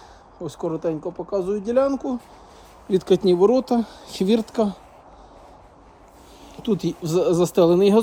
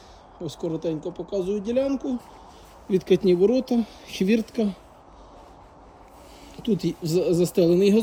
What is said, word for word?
Ось коротенько показую ділянку. Відкатні ворота, хвіртка. Тут застелений газон.